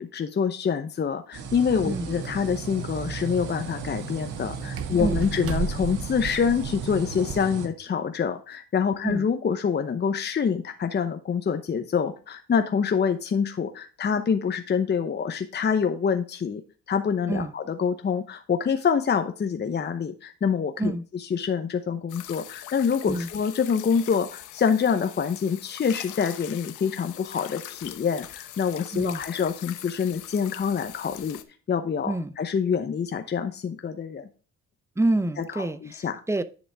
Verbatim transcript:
只做选择，因为我觉得嗯。他的性格是没有办法改变的。我们嗯。只能从自身去做一些相应的调整，然后看嗯。如果说我能够适应他这样的工作节奏，那同时我也清楚，他并不是针对我，是他有问题，他不能良嗯。好地沟通。我可以放下我自己的压力，那么我可以嗯。继续胜任这份工作。但如果嗯。说这份工作像这样的环境确实带给了你非常不好的体验，那我希望嗯。还是要从自身的健康来考虑，要不要嗯。还是远离一下这样性格的人。嗯，再考对，虑一下。对。